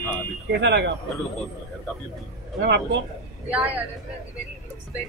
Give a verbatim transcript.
कैसा लगा आपको? काफी मैम आपको? या या डेफिनेटली वेरी